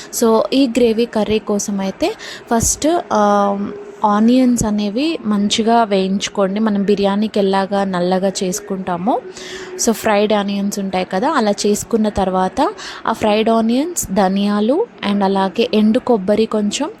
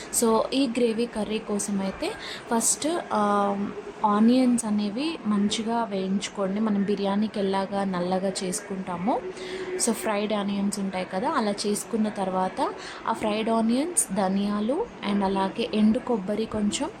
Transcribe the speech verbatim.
So ఈ gravy curry కోసం అయితే ఫస్ట్ ఆనియన్స్ అనేవి మంచిగా వేయించుకోండి. మనం బిర్యానీకి ఎలాగా నల్లగా చేసుకుంటామో సో ఫ్రైడ్ ఆనియన్స్ ఉంటాయి కదా, అలా చేసుకున్న తర్వాత ఆ ఫ్రైడ్ ఆనియన్స్, ధనియాలు అండ్ అలాగే ఎండు కొబ్బరి కొంచెం